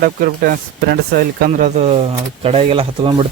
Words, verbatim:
Friends ಇಲ್ಲಿಕಂದ್ರೆ ಅದು ಕಡೆಗೆಲ್ಲ ಹತ್ಕೊಂಡ್ಬಿಡ್ತು.